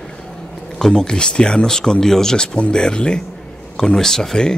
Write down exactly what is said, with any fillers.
como cristianos con Dios responderle con nuestra fe.